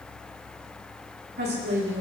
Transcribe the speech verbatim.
Presently